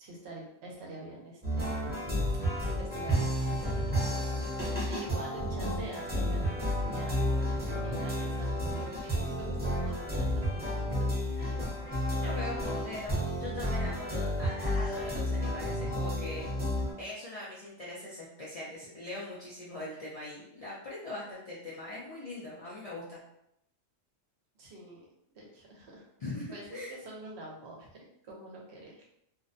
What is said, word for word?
Sí, estaría, estaría bien. Este, investigar. Y igual, chance hacerme Yo veo un montero. Yo también amo a los animales. Es como que es uno de mis intereses especiales. Leo muchísimo del tema y la aprendo bastante el tema. Es muy lindo. A mí me gusta. Sí, de hecho. Pues es que son un amor, ¿cómo no querer?